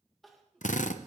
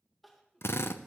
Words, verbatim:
(no speech)